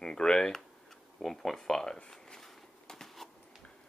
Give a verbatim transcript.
and gray one point five.